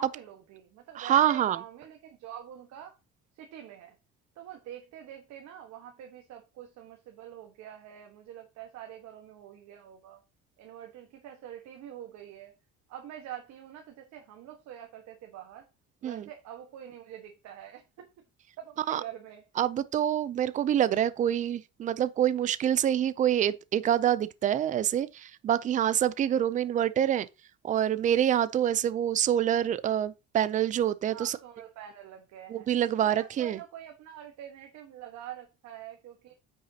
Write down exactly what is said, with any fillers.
गाँव अब के लोग भी, मतलब हाँ, रहते हैं हाँ। गाँव में लेकिन जॉब उनका सिटी में है। तो वो देखते देखते ना वहां पे भी सब कुछ समर्सिबल हो गया है, मुझे लगता है सारे घरों में हो ही गया होगा। इन्वर्टर की फैसिलिटी भी हो गई है। अब मैं जाती हूँ ना तो जैसे हम लोग सोया करते थे बाहर, हुँ। वैसे अब कोई नहीं मुझे दिखता है सब अपने हाँ, घर में। अब तो मेरे को भी लग रहा है कोई, मतलब कोई मुश्किल से ही कोई एक, एक आधा दिखता है ऐसे। बाकी हाँ, सबके घरों में इन्वर्टर हैं। और मेरे यहाँ तो ऐसे वो सोलर पैनल जो होते हैं तो हाँ, सबने सोलर पैनल लग गए वो हैं। भी लगवा अच्छा, रखे कोई हैं। ना कोई अपना अल्टरनेटिव लगा रखा है, क्योंकि